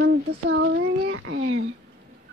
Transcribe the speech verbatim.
Ang sawin niya eh.